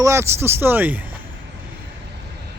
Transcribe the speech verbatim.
Pałac tu stoi.